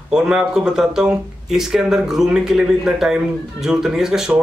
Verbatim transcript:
और मैं आपको बताता हूँ इसके अंदर ग्रूमिंग के लिए भी इतना टाइम जरूरत नहीं है, इसका शॉर्ट